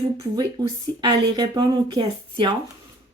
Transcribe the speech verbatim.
Vous pouvez aussi aller répondre aux questions.